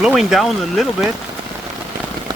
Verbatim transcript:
Slowing down a little bit.